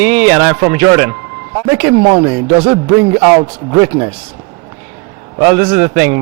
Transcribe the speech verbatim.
And I'm from Jordan. Making money, does it bring out greatness? Well, this is the thing.